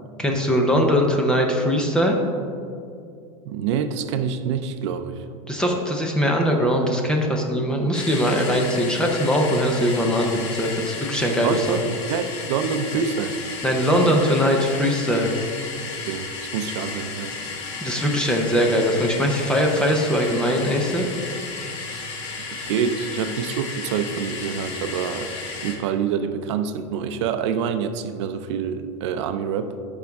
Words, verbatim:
Kennst du London Tonight Freestyle? Nee, das kenne ich nicht, glaube ich. Das ist doch, das ist mehr Underground, das kennt fast niemand. Musst du dir mal reinziehen. Schreib's mal auf und hörst du irgendwann mal an. Das ist wirklich ein geiles Song. Okay. London Freestyle? Nein, London Tonight Freestyle. Okay, das muss ich anhören. Das ist wirklich ein sehr geiler Song. Ich meine, feier, feierst du allgemein, Ace? Geht. Ich habe nicht so viel Zeug von dir gehört, aber die paar Lieder, die bekannt sind, nur ich höre allgemein jetzt nicht mehr so viel äh, Army-Rap.